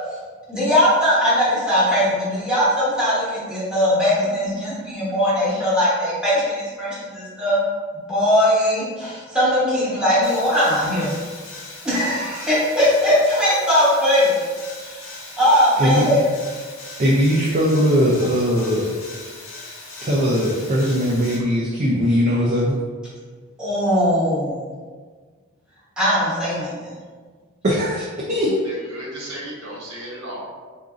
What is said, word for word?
Do y'all some, I know this sound crazy, but do y'all sometimes look at the uh, babies that's just being born, they show like their facial expressions and stuff? Boy, some of them kids be like, well, why am I here? It's so funny. Oh, man. Hey, do you struggle to uh, tell a person their baby is cute when you know it's up? Oh, I don't say nothing.